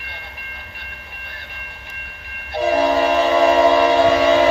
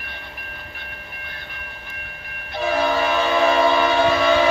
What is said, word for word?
(no speech)